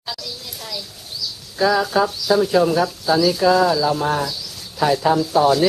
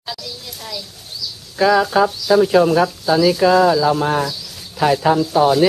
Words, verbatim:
ก็ครับท่านผู้ชมครับตอนนี้ก็เรามาถ่ายทำต่อเนื่อง